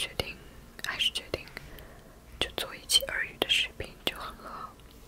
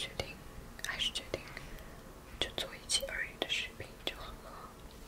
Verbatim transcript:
决定还是决定就做一期耳语的视频就好了。